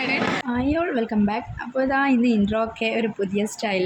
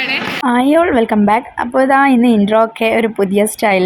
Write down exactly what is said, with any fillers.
Hi all welcome back. അപ്പോൾ ഇതാ ഇന്ന് ഇൻട്രോ ഒക്കെ ഒരു പുതിയ സ്റ്റൈൽ